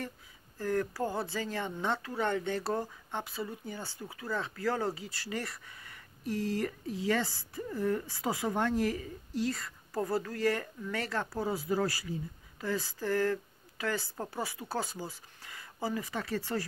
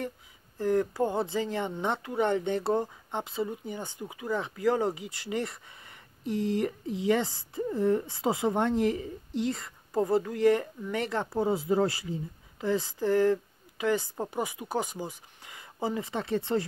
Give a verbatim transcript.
pochodzenia naturalnego, absolutnie na strukturach biologicznych i jest stosowanie ich powoduje mega porost roślin. To jest, to jest po prostu kosmos. On w takie coś